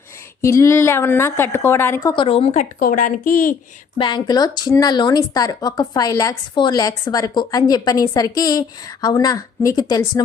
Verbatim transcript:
ఇల్లు ఏమన్నా కట్టుకోవడానికి, ఒక రూమ్ కట్టుకోవడానికి బ్యాంకులో చిన్న లోన్ ఇస్తారు, ఒక ఫైవ్ ల్యాక్స్ ఫోర్ ల్యాక్స్ వరకు అని చెప్పనేసరికి, అవునా నీకు తెలిసిన